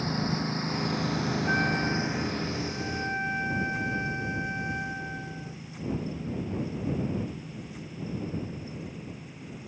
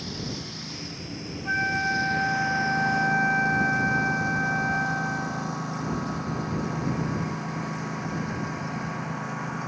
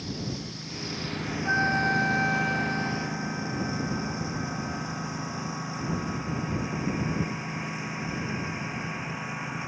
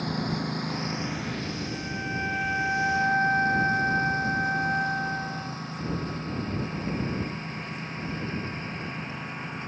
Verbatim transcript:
(no speech)